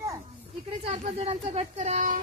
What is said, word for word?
इकडे चार पाच जणांचा गट करा.